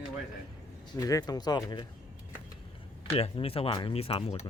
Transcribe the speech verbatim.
นี่เลขตรงซอกนี่เลยเนี่ยมีสว่างมีสามโหมด